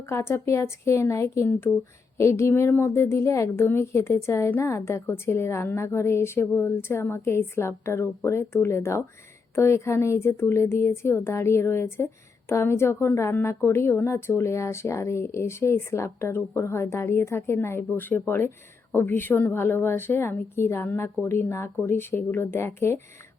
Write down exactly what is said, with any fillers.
কাঁচা পেঁয়াজ খেয়ে নেয়, কিন্তু এই ডিমের মধ্যে দিলে একদমই খেতে চায় না। দেখো ছেলে রান্নাঘরে এসে বলছে আমাকে এই স্ল্যাবটার উপরে তুলে দাও। তো এখানে এই যে তুলে দিয়েছি, ও দাঁড়িয়ে রয়েছে। তো আমি যখন রান্না করি ও না চলে আসে, আর এসে এই স্ল্যাবটার উপর হয় দাঁড়িয়ে থাকে নাই বসে পড়ে। ও ভীষণ ভালোবাসে আমি কি রান্না করি না করি সেগুলো দেখে।